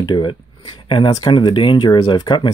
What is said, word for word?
do it. And that's kind of the danger, is I've cut myself